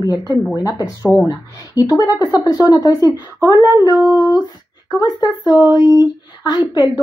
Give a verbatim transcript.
convierte en buena persona. Y tú verás que esa persona te va a decir, hola Luz, ¿cómo estás hoy? Ay, perdón.